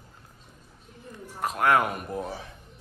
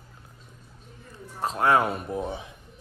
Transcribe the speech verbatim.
Clown boy.